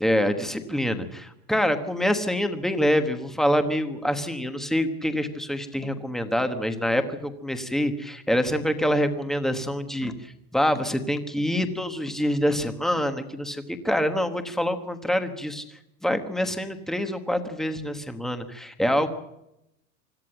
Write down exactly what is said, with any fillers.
É, a disciplina. Cara, começa indo bem leve, eu vou falar meio assim, eu não sei o que que as pessoas têm recomendado, mas na época que eu comecei, era sempre aquela recomendação de, vá, você tem que ir todos os dias da semana, que não sei o que. Cara, não, eu vou te falar o contrário disso. Vai, começa indo três ou quatro vezes na semana. É algo